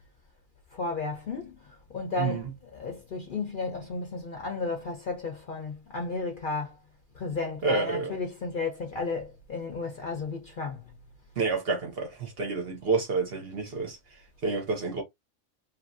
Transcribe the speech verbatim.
vorwerfen. Und dann mhm. ist durch ihn vielleicht auch so ein bisschen so eine andere Facette von Amerika präsent. Weil ja, ja, natürlich ja. sind ja jetzt nicht alle in den U S A so wie Trump. Nee, auf gar keinen Fall. Ich denke, dass die Großteil tatsächlich nicht so ist. Ich denke auch, dass in Gruppen